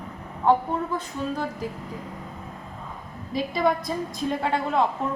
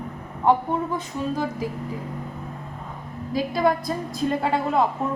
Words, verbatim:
অপূর্ব সুন্দর দেখতে। দেখতে পাচ্ছেন চিলেকাটাগুলো অপূর্ব